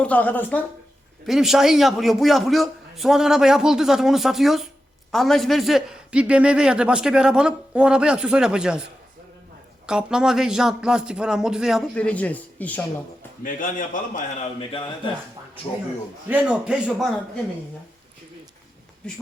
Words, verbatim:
Orada arkadaşlar benim Şahin yapılıyor, bu yapılıyor. Sonradan araba yapıldı zaten, onu satıyoruz. Allah izin verirse bir B M W ya da başka bir araba alıp o arabayı aksesuar yapacağız. Kaplama ve jant, lastik falan modifiye yapıp vereceğiz inşallah. Megane yapalım mı Ayhan abi? Megane ne dersin? Çok iyi olur. Renault, Peugeot bana demeyin ya.